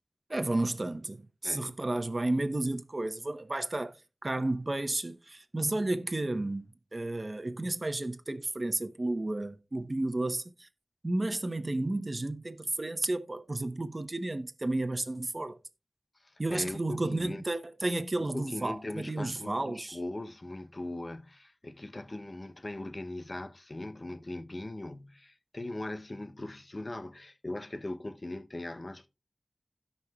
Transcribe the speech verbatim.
É, vão no estante. Se É. reparares bem, meia dúzia de coisas. Vão- Vai estar carne, peixe, mas olha que hum, eh, eu conheço mais gente que tem preferência pelo, eh, pelo Pingo Doce, mas também tem muita gente que tem preferência, pô, por exemplo, pelo Continente, que também é bastante forte. E eu acho É, que o o Continente continente, tem, tem o aqueles do Val, continente é um também tem uns espaço muito vales. luxuoso, muito, eh, aquilo está tudo muito bem organizado sempre, muito limpinho. Tem um ar assim muito profissional. Eu acho que até o continente tem ar mais.